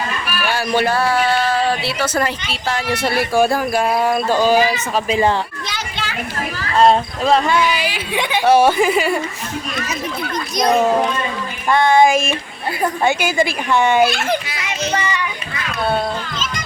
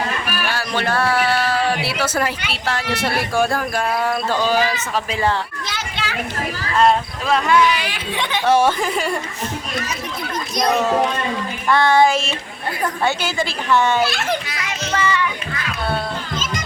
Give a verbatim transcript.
Yan, mula dito sa nakikita nyo sa likod hanggang doon sa kabila. Ah, diba? Hi! Oh. Oh. Hi! Hi kayo, Dari. Hi! Hi! Uh,